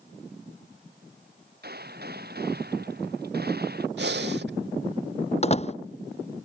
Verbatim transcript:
(no speech)